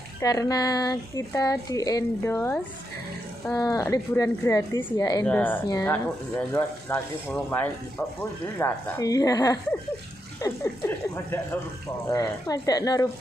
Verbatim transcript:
Karena kita di endorse uh, liburan gratis ya endorse-nya. Aku endorse nanti belum main pun tidak. Iya. Madak Norupo. Madak Norupo.